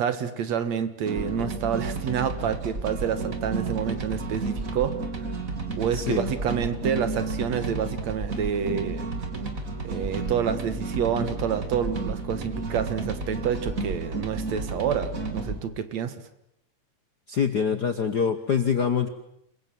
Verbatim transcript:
si es que realmente no estaba destinado para que para ser asaltada en ese momento en específico, o es sí. que básicamente las acciones de básicamente de eh, todas las decisiones o toda, todas las cosas implicadas en ese aspecto ha hecho que no estés ahora. No sé tú qué piensas. Sí, tienes razón. Yo, pues digamos,